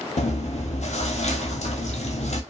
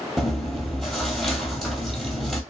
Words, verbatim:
(no speech)